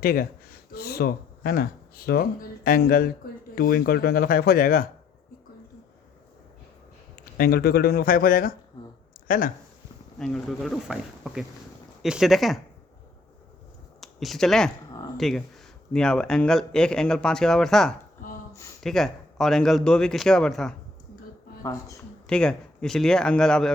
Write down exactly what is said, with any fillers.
ठीक है, सो है ना, so angle two equal to angle five हो जाएगा, angle two equal to angle five हो जाएगा, है ना, angle two equal to five. Okay, इससे देखें, इससे चले हैं, ठीक है। यहाँ एंगल एक एंगल पाँच के बराबर था, ठीक है, और एंगल दो भी किसके बराबर था, पाँच, ठीक है। इसलिए एंगल अब